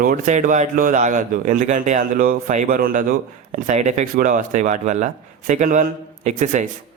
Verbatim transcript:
Road side వాటిలో తాగొద్దు, ఎందుకంటే అందులో ఫైబర్ ఉండదు అండ్ సైడ్ ఎఫెక్ట్స్ కూడా వస్తాయి వాటి వల్ల. Second one exercise.